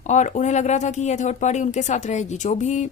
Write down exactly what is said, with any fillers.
और उन्हें लग रहा था कि यह थर्ड पार्टी उनके साथ रहेगी। जो भी